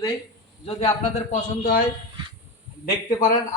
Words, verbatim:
যদি আপনাদের পছন্দ হয় দেখতে পারেন।